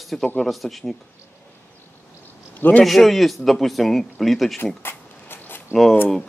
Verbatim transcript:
только росточник. Ну, ну еще же... есть, допустим, плиточник. Но